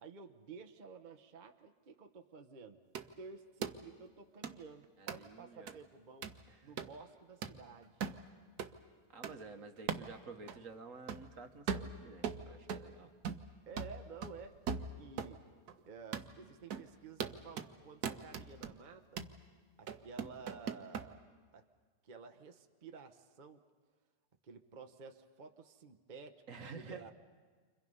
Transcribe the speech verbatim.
Aí eu deixo ela na chácara e o que, que eu tô fazendo? Terça que você fica, eu tô caminhando. Olha que passatempo bom no bosque da cidade. Ah, mas é, mas daí tu já aproveita e já dá uma, um trato na saúde, né? Eu acho que é legal. É, não, é. E é, existem pesquisas que falam que quando você caminha na mata, aquela, aquela respiração, aquele processo fotossintético